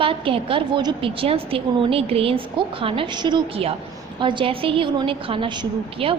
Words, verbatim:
बात कहकर वो जो पिजन्स थे उन्होंने ग्रेन्स को खाना शुरू किया और जैसे ही उन्होंने खाना शुरू किया